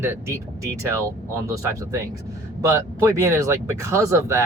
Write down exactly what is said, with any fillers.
deep detail on those types of things. But point being is, like, because of that,